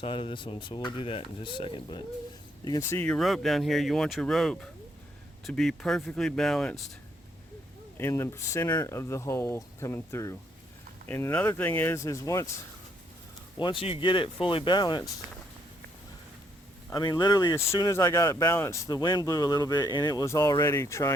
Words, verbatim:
side of this one, so we'll do that in just a second. But you can see your rope down here. You want your rope to be perfectly balanced in the center of the hole coming through. And another thing is is once once you get it fully balanced, I mean literally as soon as I got it balanced, the wind blew a little bit and it was already trying